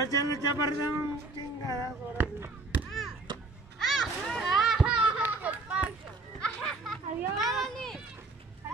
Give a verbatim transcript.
Chingada, ¿qué pasa? Adiós.